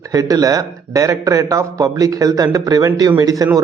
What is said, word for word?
ஹெட்டில் directorate of public health and preventive medicine ஒரு